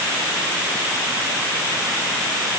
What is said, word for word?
(no speech)